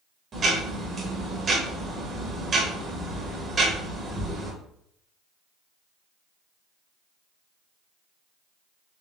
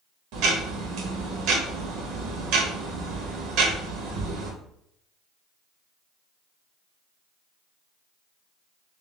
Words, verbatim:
(no speech)